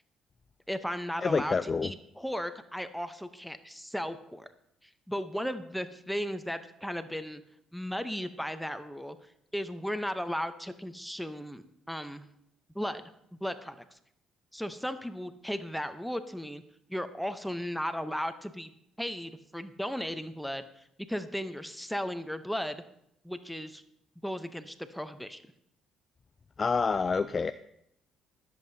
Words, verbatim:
If I'm not I like allowed that to rule. eat pork, I also can't sell pork. But one of the things that's kind of been muddied by that rule is we're not allowed to consume um, blood, blood products. So some people take that rule to mean you're also not allowed to be paid for donating blood because then you're selling your blood, which is goes against the prohibition. Ah, okay.